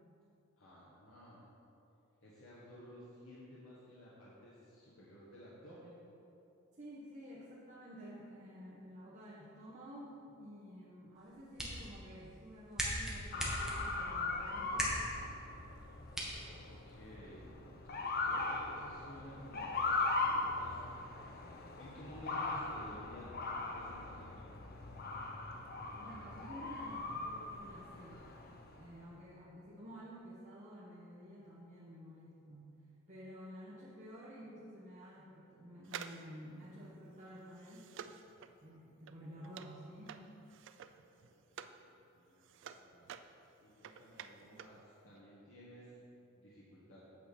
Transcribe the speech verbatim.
Ajá. Ese ardor lo siente más en la parte superior del abdomen. Sí, sí, exactamente, eh, en la boca del estómago y mm, a veces siento como que sube algo más en el corazón por la garganta. Ok. Fíjate que eso suena como bastante lo que pasa. ¿En qué momentos te debería preocupar ese poquito? Bueno, si estoy transporte suele ser, eh, aunque, aunque si como algo pesado al mediodía también me molesta. Pero en la noche peor, incluso se me ha desperta- me, me- me ha hecho despertar alguna vez, este, por el ardor, ¿sí? Ok, cuéntame algo más. También tienes dificultad